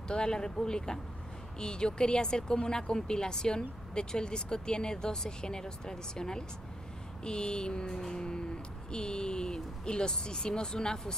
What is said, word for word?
toda la República, y yo quería hacer como una compilación. De hecho, el disco tiene doce géneros tradicionales y, y, y los hicimos una fusión